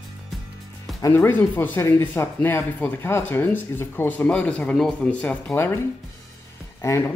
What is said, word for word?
And the reason for setting this up now before the car turns is, of course, the motors have a north and south polarity, and